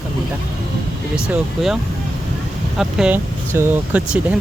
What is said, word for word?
겁니다. 이게 세웠고요. 앞에 저 거치대